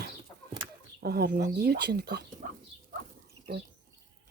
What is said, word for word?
Гарна дівчинка.